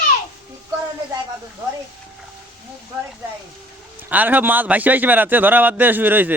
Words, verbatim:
আর সব মাছ ভাসি ভাসি বেড়াচ্ছে, ধরা বাদ দিয়ে শুয়ে রয়েছে।